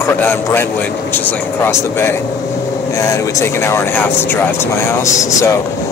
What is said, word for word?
uh, Brentwood, which is like across the bay, and it would take an hour and a half to drive to my house. So